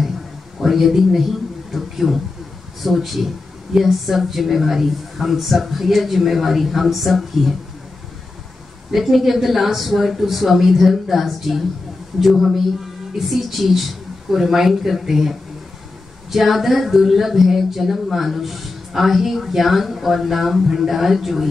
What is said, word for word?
है, और यदि नहीं तो क्यों? सोचिए। यह सब जिम्मेवारी हम सब यह जिम्मेवारी हम सब की है। Let me give the last word to स्वामी धर्मदास जी, जो हमें इसी चीज को रिमाइंड करते हैं। ज्यादा दुर्लभ है जन्म मानुष, आहे ज्ञान और नाम भंडार जोई।